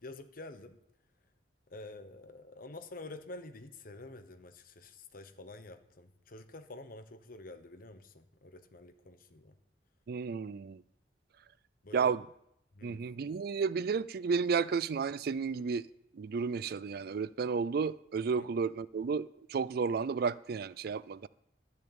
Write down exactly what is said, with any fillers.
Yazıp geldim. Ee, ondan sonra öğretmenliği de hiç sevemedim açıkçası. Staj falan yaptım. Çocuklar falan bana çok zor geldi biliyor musun? Öğretmenlik konusunda. Hmm. Ya Böyle hı, hı hı, bilirim, bilirim çünkü benim bir arkadaşım da aynı senin gibi bir durum yaşadı yani. Öğretmen oldu, özel okulda öğretmen oldu. Çok zorlandı, bıraktı yani şey yapmadı.